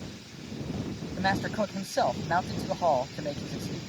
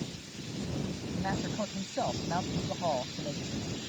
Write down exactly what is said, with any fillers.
The Master Coach himself mounted to the hall to make his decision.